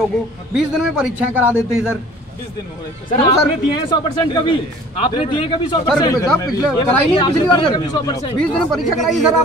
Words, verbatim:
बीस दिन में परीक्षाएं करा देते हैं सर। बीस दिन में हो रही सर, आपने दिए हैं सौ परसेंट कभी, आपने दिए कभी सौ परसेंट पिछले कराई नहीं पिछली बार सर, बीस दिन में परीक्षा कराई सर।